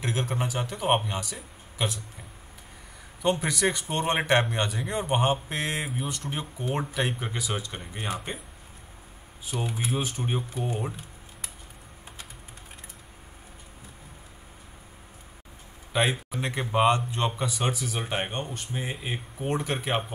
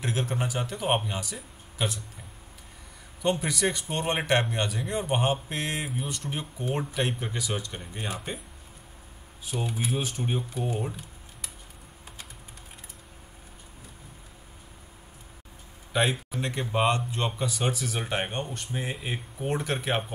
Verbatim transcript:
Trigger करना चाहते हैं तो आप यहाँ से कर सकते हैं। तो हम फिर से एक्सप्लोर वाले टैब में आ जाएंगे और वहाँ पे विजुअल स्टूडियो कोड टाइप करके सर्च करेंगे यहाँ पे। So visual studio code type करने के बाद जो आपका सर्च रिजल्ट आएगा उसमें एक कोड करके आपको